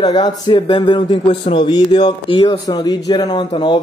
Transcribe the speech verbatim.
Ragazzi e benvenuti in questo nuovo video. Io sono Digera novantanove